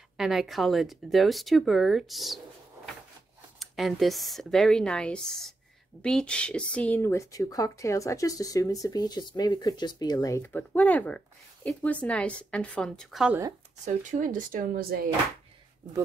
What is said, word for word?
And I colored those two birds and this very nice beach scene with two cocktails. I just assume it's a beach. It's maybe could just be a lake, but whatever. It was nice and fun to color. So Two in the Stone Mosaic